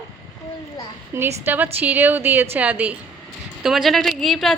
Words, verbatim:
নিচটা আবার ছিঁড়েও দিয়েছে আদি। তোমার জন্য একটা গিফট